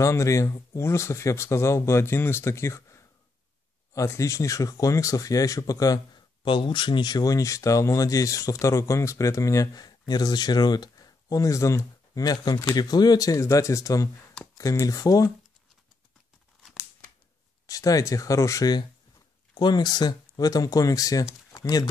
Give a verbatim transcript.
В жанре ужасов, я бы сказал, бы один из таких отличнейших комиксов. Я еще пока получше ничего не читал, но надеюсь, что второй комикс при этом меня не разочарует. Он издан в мягком переплете издательством Камильфо. Читайте хорошие комиксы. В этом комиксе нет